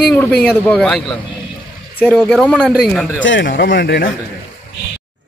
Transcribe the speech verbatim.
நீங்க கொடுப்பீங்க அது போக வாங்கிக்கலாம். சரி ஓகே ரொம்ப நன்றிங்க. சரிண்ணா ரொம்ப நன்றிண்ணா.